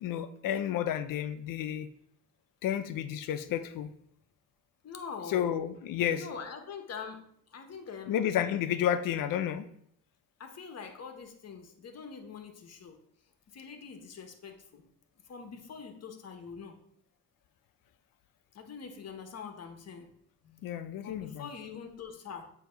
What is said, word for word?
you know, earn more than them, they tend to be disrespectful. No, So yes, no. I think um, I think um, maybe it's an individual thing. I don't know. I feel like all these things they don't need money to show. If a lady is disrespectful, from before you toast her, you will know. I don't know if you understand what I'm saying. Yeah, I'm From getting it before now. you even toast her,